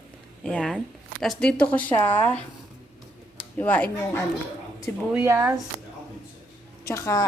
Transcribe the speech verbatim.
Ayan. Tapos dito ko siya iwain yung ano, sibuyas, tsaka